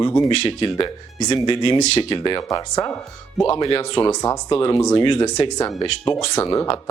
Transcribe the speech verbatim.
uygun bir şekilde, bizim dediğimiz şekilde yaparsa bu ameliyat sonrası hastalarımızın yüzde seksen beş doksanı, hatta